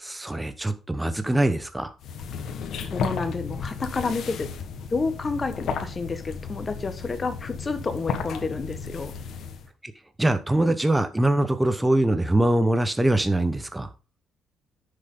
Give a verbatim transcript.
それちょっとまずくないですか？そうなんで、もう傍から見てて、どう考えてもおかしいんですけど、友達はそれが普通と思い込んでるんですよ。え、じゃあ友達は今のところそういうので不満を漏らしたりはしないんですか？